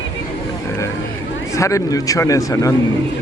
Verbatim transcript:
사립 유치원에서는